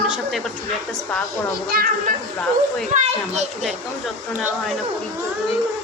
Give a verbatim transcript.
সামনের সপ্তাহে এবার চুলে একটা স্পা করাবো, কারণ চুলটা খুব রাফ হয়ে গেছে আমার। চুলে একদম যত্ন নেওয়া হয় না পরির জন্যে।